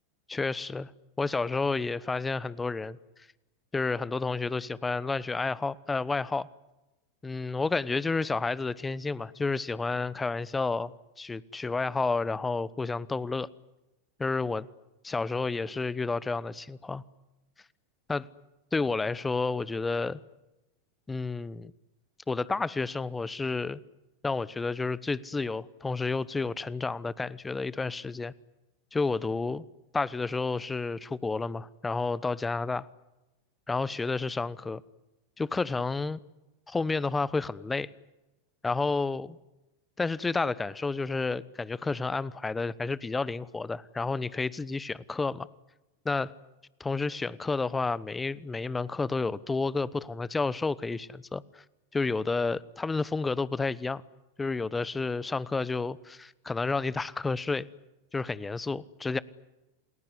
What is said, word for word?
确实，我小时候也发现很多人，就是很多同学都喜欢乱取爱好，呃，外号。嗯，我感觉就是小孩子的天性嘛，就是喜欢开玩笑，取取外号，然后互相逗乐。就是我小时候也是遇到这样的情况。那对我来说，我觉得，嗯，我的大学生活是让我觉得就是最自由，同时又最有成长的感觉的一段时间。就我读大学的时候是出国了嘛，然后到加拿大，然后学的是商科，就课程后面的话会很累，然后但是最大的感受就是感觉课程安排的还是比较灵活的，然后你可以自己选课嘛。那同时选课的话，每一每一门课都有多个不同的教授可以选择，就是有的他们的风格都不太一样，就是有的是上课就可能让你打瞌睡，就是很严肃，只讲